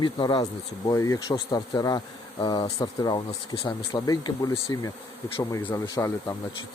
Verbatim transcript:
Помітно різницю, бо якщо стартера, стартера у нас такі самі слабенькі були сім'ї, якщо ми їх залишали там на